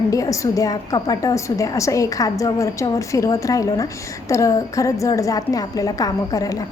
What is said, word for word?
भांडी असू द्या, कपाटं असू द्या, असं एक हात जर वरच्या वर फिरवत राहिलो ना तर खरंच जड जात नाही आपल्याला कामं करायला.